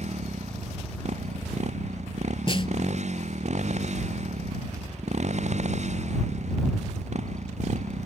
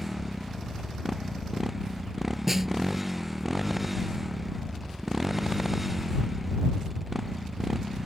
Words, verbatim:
(no speech)